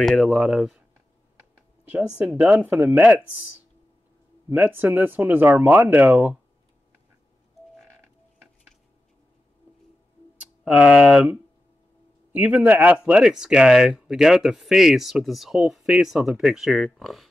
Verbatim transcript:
We hit a lot of Justin Dunn for the Mets. Mets in this one is Armando. Um, even the Athletics guy, the guy with the face, with his whole face on the picture,